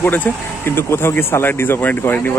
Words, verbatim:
করেছে, কিন্তু কোথাও গিয়ে সালার ডিসঅ্যাপয়েন্ট করেনি।